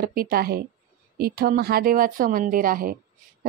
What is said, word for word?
अर्पित आहे. इथं महादेवाचं मंदिर आहे.